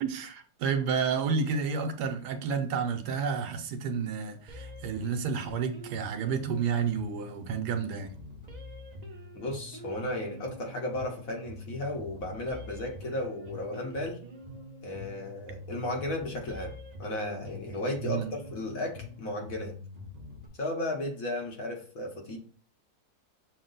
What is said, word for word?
طيب آه، قول لي كده ايه اكتر اكلة انت عملتها حسيت ان آه، الناس اللي حواليك عجبتهم يعني و- وكانت جامدة يعني. بص، هو انا يعني اكتر حاجه بعرف افنن فيها وبعملها بمزاج كده وروقان بال. آه، المعجنات بشكل عام، انا يعني هوايتي اكتر في مم. الاكل معجنات. سواء بقى بيتزا، مش عارف، فطير،